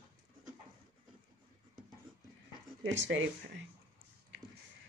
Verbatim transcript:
Let's verify.